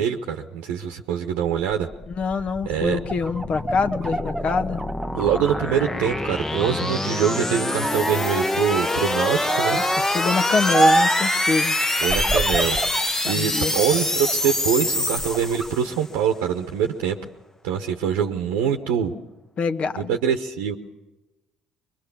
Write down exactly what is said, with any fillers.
Vermelho, cara. Não sei se você conseguiu dar uma olhada. Não, não, foi o É, quê? Um pra cada, dois pra cada? logo no primeiro tempo, cara, com onze minutos de jogo já teve um cartão vermelho pro, pro Náutico, né? Chegou na canela, né? Certeza. Foi na Canela. Sabia. E onze minutos depois, o cartão vermelho pro São Paulo, cara, no primeiro tempo. Então, assim, foi um jogo muito, muito Pegado. agressivo.